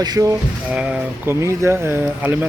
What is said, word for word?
comida, alimentos